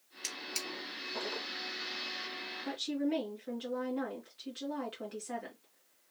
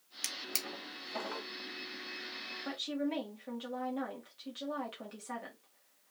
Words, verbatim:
But she remained from July ninth to July twenty-seventh.